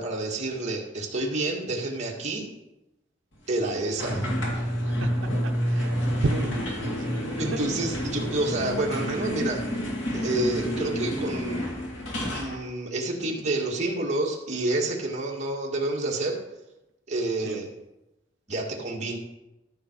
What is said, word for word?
para decirle, estoy bien, déjenme aquí, era esa. Entonces, yo, o sea, bueno, mira, eh, creo que con um, ese tip de los símbolos y ese que no, no debemos de hacer, eh, ya te conviene.